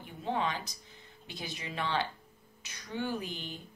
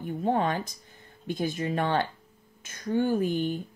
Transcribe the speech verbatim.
you want because you're not truly